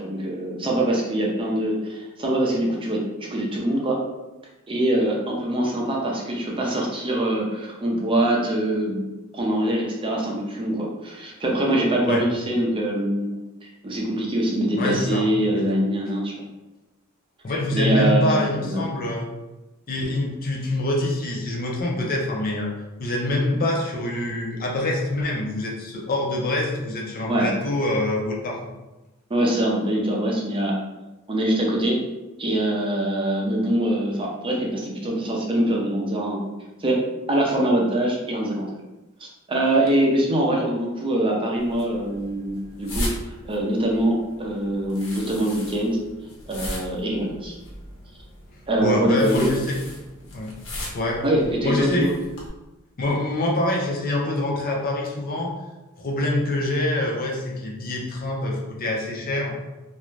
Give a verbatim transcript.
Donc heu, sympa parce qu'il y a plein de sympa parce que du coup, tu vois, tu connais tout le monde, quoi et heu, un peu moins sympa parce que tu peux pas sortir, heu, en boîte, heu, prendre un verre et cetera, c'est un peu plus long, quoi. Puis après, moi, j'ai pas le Ouais, permis, tu sais, donc hem, donc c'est compliqué aussi de me ouais, c'est ça. déplacer, heu, nin nin tu vois? En fait, vous êtes Mais même pas, il me heu, ouais. semble, heu et il m tu tu me redis si si je me trompe peut-être, hein, mais heu, vous êtes même pas sur u à Brest même, vous êtes hors de Brest, vous êtes sur un Ouais. plateau, heu, autre part, quoi. Ouais, c'est ça, on est pas du tout à Brest, on est à on est juste à côté et heu, mais bon, heu, enfin, Brest est passé plutôt enfin, c'est pas non plus un avantage, hein. C'est à la fois un avantage et un désavantage. Heu et mais sinon, en vrai, j'en ai beaucoup, heu, à Paris, moi, hem, du coup, heu, notamment, heu, notamment le week-end, heu et les vacances. Heu, Ouais, bah, moi, j'essaie ouais, ouais. Ouais et Moi, toi, toi, du coup? j'essaie moi moi, pareil, j'essaie un peu de rentrer à Paris souvent. Problème que j'ai, heu, ouais, c'est que les billets de train peuvent coûter assez cher.